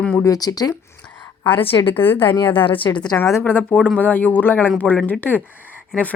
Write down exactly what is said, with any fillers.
மூடி வச்சுட்டு அரைச்சி எடுக்கிறது தனியாக அதை அரைச்சி எடுத்துட்டாங்க. அதுக்கப்புறம் தான் போடும்போது ஐயோ உருளைக்கிழங்கு போடலன்ட்டு எனக்கு